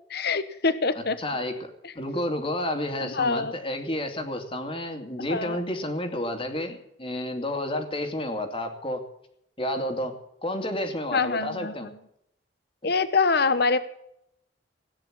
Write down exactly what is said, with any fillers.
अच्छा, एक, रुको रुको, अभी ऐसा मत, हाँ। एक ही ऐसा पूछता हूँ मैं, जी हाँ। ट्वेंटी समिट हुआ था कि दो हजार तेईस में हुआ था, आपको याद हो तो, कौन से देश में हुआ हाँ। था, हाँ। बता हाँ। सकते हो? हाँ। ये तो हाँ हमारे